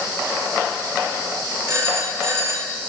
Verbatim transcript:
(no speech)